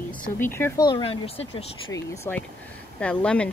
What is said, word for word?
So be careful around your citrus trees, like that lemon